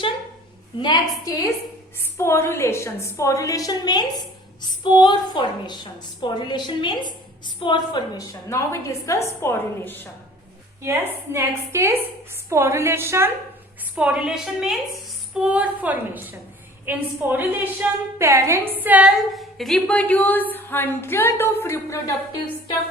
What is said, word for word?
Next is sporulation. Sporulation means spore formation. Sporulation means spore formation. Now we discuss sporulation. Yes, next is sporulation. Sporulation means spore formation. In sporulation, parent cell reproduce hundred of reproductive steps